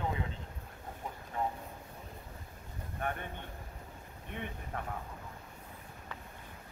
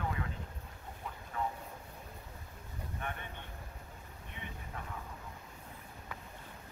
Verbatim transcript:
よりお越しの鳴海龍二様